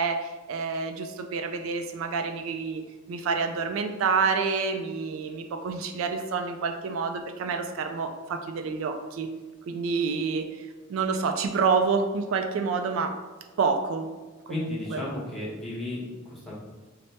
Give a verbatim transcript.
ehm, giusto per vedere se magari mi mi fa riaddormentare, mi mi può conciliare il sonno in qualche modo, perché a me lo schermo fa chiudere gli occhi. Quindi non lo so, ci provo in qualche modo, ma poco Quindi comunque. diciamo che vivi costan